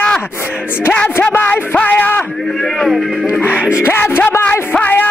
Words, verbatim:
Scatter by fire! Scatter by fire!